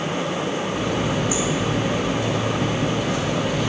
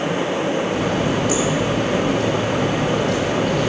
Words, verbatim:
(no speech)